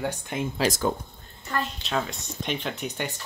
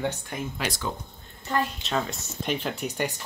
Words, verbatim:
Less time. Let's go. Hi. Travis, time for a taste test.